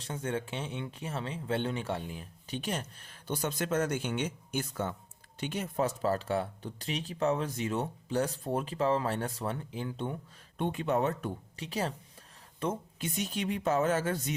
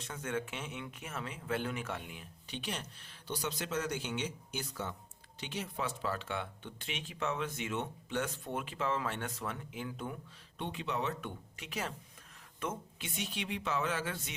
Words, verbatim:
Questions दे रखे हैं, इनकी हमें वैल्यू निकालनी है। ठीक है, तो सबसे पहले देखेंगे इसका, ठीक है, फर्स्ट पार्ट का। तो थ्री की पावर ज़ीरो प्लस फोर की power minus one into two की पावर टू। ठीक है, तो किसी की भी पावर अगर